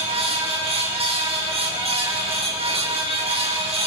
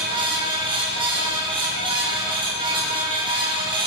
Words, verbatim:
(no speech)